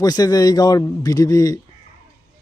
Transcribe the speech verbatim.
কৈছে যে এই গাঁৱৰ ভি ডি পি